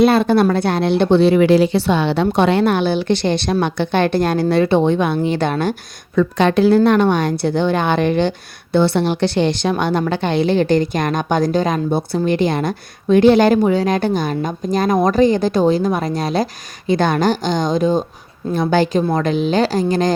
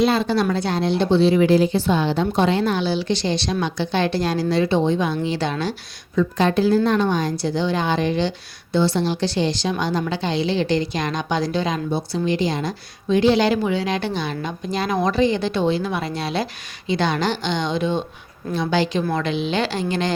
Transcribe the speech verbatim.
എല്ലാവർക്കും നമ്മുടെ ചാനലിൻ്റെ പുതിയൊരു വീഡിയോയിലേക്ക് സ്വാഗതം. കുറേ നാളുകൾക്ക് ശേഷം മക്കൾക്കായിട്ട് ഞാൻ ഇന്നൊരു ടോയ് വാങ്ങിയതാണ്. ഫ്ലിപ്കാർട്ടിൽ നിന്നാണ് വാങ്ങിച്ചത്. ഒരു ആറേഴ് ദിവസങ്ങൾക്ക് ശേഷം അത് നമ്മുടെ കയ്യിൽ കിട്ടിയിരിക്കുകയാണ്. അപ്പോൾ അതിൻ്റെ ഒരു അൺബോക്സിങ് വീഡിയോ ആണ്. വീഡിയോ എല്ലാവരും മുഴുവനായിട്ടും കാണണം. അപ്പോൾ ഞാൻ ഓർഡർ ചെയ്ത ടോയ് എന്ന് പറഞ്ഞാൽ ഇതാണ്. ഒരു ബൈക്ക് മോഡലിൽ ഇങ്ങനെ